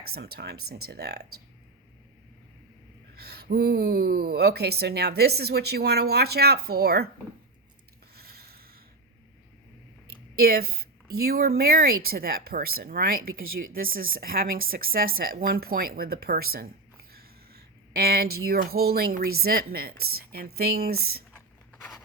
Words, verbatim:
sometimes into that. Ooh, okay, so now this is what you want to watch out for. If you were married to that person, right? Because you this is having success at one point with the person. And you're holding resentment and things